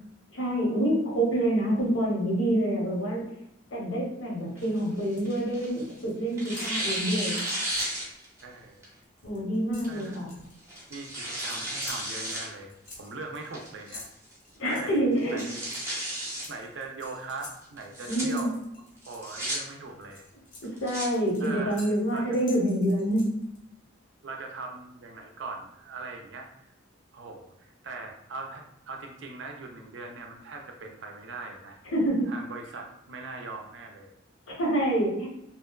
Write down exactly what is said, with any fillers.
ใช่อุ้ยครบเลยนะคุณปออย่างนี้ดีเลยอะแบบว่าแต่งได้แต่งแบบเพลงของตัวเองด้วยได้ฝึกเล่นกีตาร์เองด้วยใช่โอ้ดีมากเลยค่ะมีกิจกรรมให้ทำเยอะแยะเลยผมเลือกไม่ถูกเลยเนี่ยไหนจะโยคะไหนจะเที่ยวโอ้ยเลือกไม่ถูกเลยใช่กิจกรรมเยอะมากก็ได้อยู่หนึ่งเดือนเราจะทำอย่างไหนก่อนอะไรอย่างเงี้ยโอ้แต่เอาเอาจริงๆนะอยู่หนึ่งเดือนเนี่ยมันแทบจะเป็นไปไม่ได้นะทางบริษัทไม่น่ายอมแน่เลยใช่